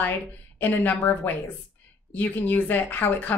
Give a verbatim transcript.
in a number of ways. You can use it how it comes